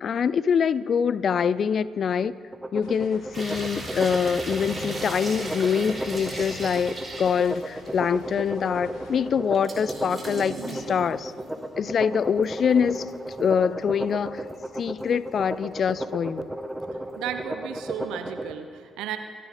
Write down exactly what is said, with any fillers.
And if you like go diving at night, you can see uh, even see tiny glowing creatures like called plankton that make the water sparkle like stars. It's like the ocean is uh, throwing a secret party just for you. That would be so magical. And I